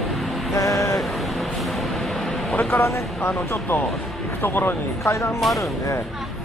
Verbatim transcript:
でこれからねあのちょっと行くところに階段もあるんで